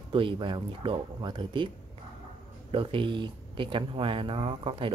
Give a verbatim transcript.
tùy vào nhiệt độ và thời tiết. Đôi khi cái cánh hoa nó có thay đổi